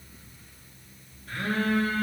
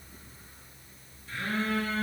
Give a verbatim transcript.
(no speech)